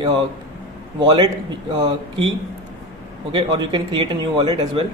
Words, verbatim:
uh, wallet uh, key, okay, or you can create a new wallet as well.